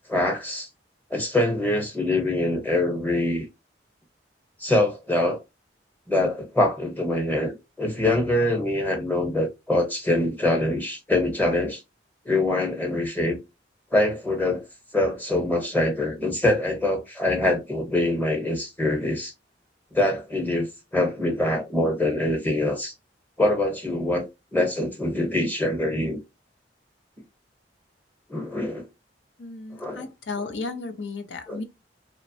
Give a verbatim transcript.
cracks. I spent years believing in every self doubt that popped into my head. If younger me had known that thoughts can challenge, can be challenged, rewind and reshape, life would have felt so much lighter. Instead, I thought I had to obey my insecurities. That belief helped me back more than anything else. What about you? What lessons would you teach younger you? Mm, I'd tell younger me that